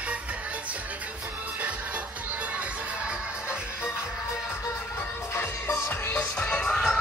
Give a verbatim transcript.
(no speech)